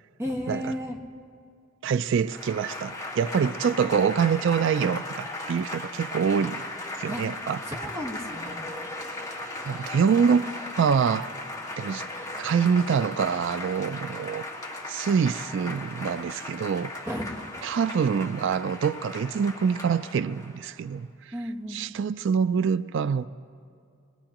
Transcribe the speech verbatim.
へなんかえ。体勢つきました。やっぱりちょっとこうお金ちょうだいよとかっていう人が結構多いですよね、あ、やっぱ。そうなんですね。ヨーロッパは、でも一回見たのが、あの、スイスなんですけど、はい。多分、あの、どっか別の国から来てるんですけど、うんうん。一つのグループはもう